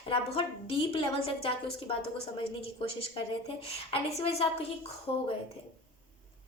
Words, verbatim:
And आप बहुत deep level तक जाके उसकी बातों को समझने की कोशिश कर रहे थे एंड इसी वजह से आप कहीं खो गए थे।